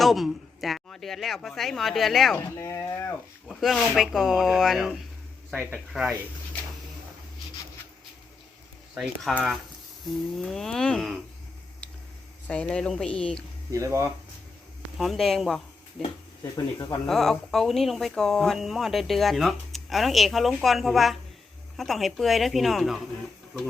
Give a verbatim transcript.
ต้มจ้ะหม้อเดือดแล้วพอใส่หม้อเดือดแล้วเครื่องลงไปก่อนใส่ตะไคร้ใส่ข่าอืมใส่เลยลงไปอีกนี่เลยบอหอมแดงบอเดี๋ยวใส่เพิ่นอีกก่อนเอาเอาเอานี่ลงไปก่อนหม้อเดือดเดือดเอาน้องเอกเขาลงก่อนเพราะว่าเขาต้องให้เปื่อยด้วยพี่น้อง